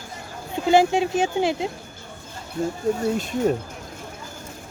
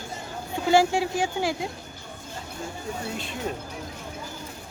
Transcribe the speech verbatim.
Sukulentlerin fiyatı nedir? Fiyatları değişiyor.